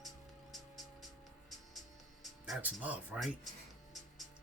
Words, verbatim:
That's love, right?